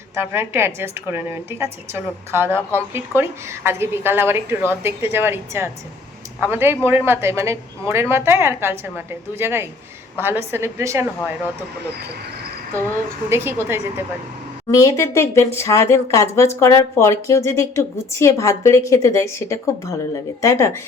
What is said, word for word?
তারপরে একটু অ্যাডজাস্ট করে নেবেন, ঠিক আছে? চলুন খাওয়া দাওয়া কমপ্লিট করি। আজকে বিকালে আবার একটু রথ দেখতে যাওয়ার ইচ্ছা আছে আমাদের এই মোড়ের মাথায়, মানে মোড়ের মাথায় আর কালচার মাঠে দু জায়গায় ভালো সেলিব্রেশন হয় রথ উপলক্ষে, তো দেখি কোথায় যেতে পারি। মেয়েদের দেখবেন সারাদিন কাজবাজ করার পর কেউ যদি একটু গুছিয়ে ভাত বেড়ে খেতে দেয় সেটা খুব ভালো লাগে, তাই না?